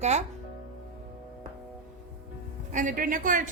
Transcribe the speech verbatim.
എന്നിട്ട് പിന്നെ കുഴച്ച്